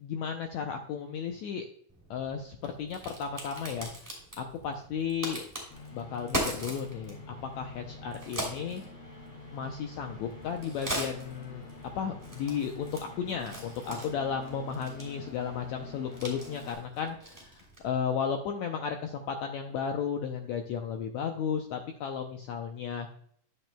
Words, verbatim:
Gimana cara aku memilih sih, eee, sepertinya pertama-tama ya, aku pasti bakal mikir dulu nih, apakah H-R ini masih sanggupkah di bagian apa, di untuk akunya, untuk aku dalam memahami segala macam seluk-beluknya karena kan, eee, walaupun memang ada kesempatan yang baru dengan gaji yang lebih bagus, tapi kalau misalnya